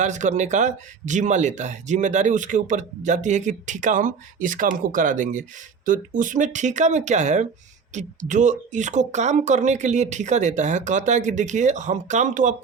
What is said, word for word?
Charge करने का जिम्मा लेता है, जिम्मेदारी उसके ऊपर जाती है कि ठेका हम इस काम को करा देंगे। तो उसमें ठेका में क्या है कि जो इसको काम करने के लिए ठेका देता है, कहता है कि देखिए हम काम तो आप